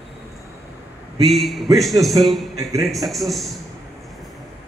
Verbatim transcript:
We wish this film a great success.